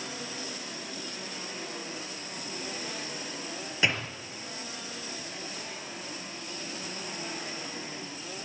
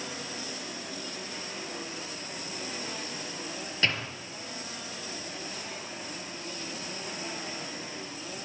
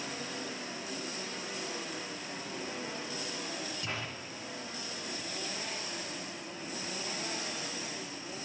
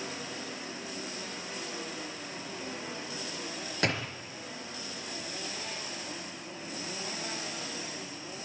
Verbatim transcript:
(no speech)